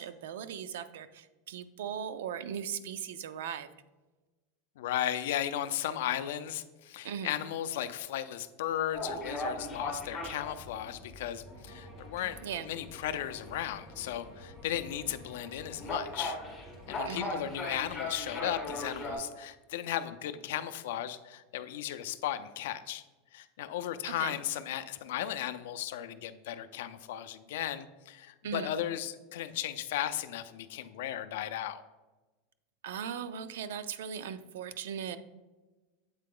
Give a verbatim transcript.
abilities after people or new species arrived. Right. Yeah. You know, on some islands, Hmm. animals like flightless birds or lizards lost their camouflage because there weren't Yeah. many predators around. So they didn't need to blend in as much. And when people or new animals showed up, these animals didn't have a good camouflage that were easier to spot and catch. Now, over time, Okay. some, a- some island animals started to get better camouflage again, but Hmm. others couldn't change fast enough and became rare or died out. Oh, okay. That's really unfortunate.